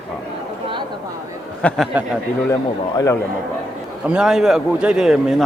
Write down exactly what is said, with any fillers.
ဟုတ်ဘာသဘာပဲဒီလိုလည်းမဟုတ်ပါဘူးအဲ့လောက်လည်းမဟုတ်ပါဘူးအများကြီးပဲအခုကြိုက်တဲ့မင်း